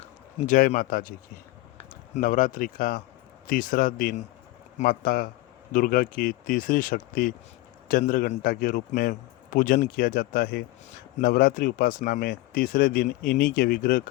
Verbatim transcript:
जय माता जी की। नवरात्रि का तीसरा दिन माता दुर्गा की तीसरी शक्ति चंद्रघंटा के रूप में पूजन किया जाता है। नवरात्रि उपासना में तीसरे दिन इन्हीं के विग्रह